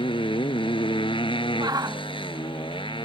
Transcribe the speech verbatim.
(no speech)